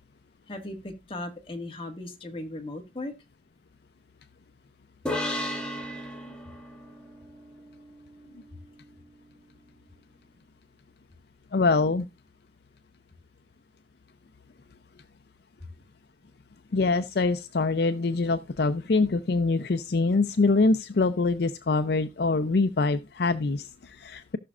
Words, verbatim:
Have you picked up any hobbies during remote work? Well, yes, I started digital photography and cooking new cuisines. Millions globally discovered or revived hobbies.